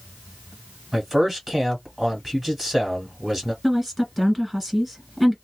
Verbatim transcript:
My first camp on Puget Sound was not... Till I stepped down to Hussey's and